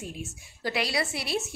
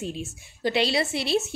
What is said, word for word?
series. So Taylor series